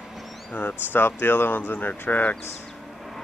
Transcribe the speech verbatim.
Uh, it stopped the other ones in their tracks.